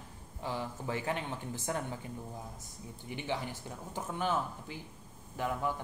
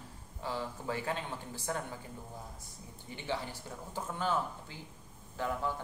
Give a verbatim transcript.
uh, kebaikan yang makin besar dan makin luas gitu. Jadi nggak hanya sekedar oh terkenal, tapi dalam hal